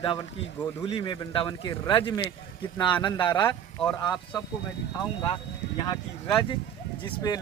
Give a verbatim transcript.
वृंदावन की गोधूली में, वृंदावन के रज में कितना आनंद आ रहा है। और आप सबको मैं दिखाऊंगा यहाँ की रज जिसपे